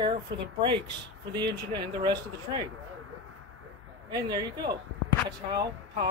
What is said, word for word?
for the brakes for the engine and the rest of the train. And there you go. That's how power